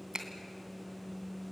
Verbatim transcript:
(no speech)